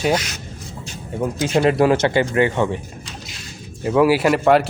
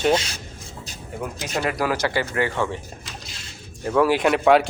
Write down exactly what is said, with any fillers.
এবং পিছনের দোনো চাকায় ব্রেক হবে। এবং এখানে পার্কিং